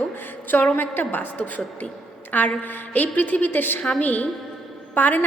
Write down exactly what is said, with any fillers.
চরম একটা বাস্তব সত্যি। আর এই পৃথিবীতে স্বামী পারে না